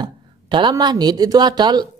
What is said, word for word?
Dalam magnet itu ada